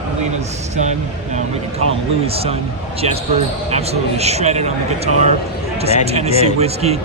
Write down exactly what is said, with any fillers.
Alina's son, um, we can call him Louis' son, Jesper, absolutely shredded on the guitar. Just some Tennessee whiskey.